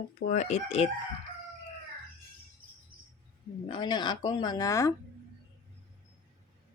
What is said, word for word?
for it it. Mao nang akong mga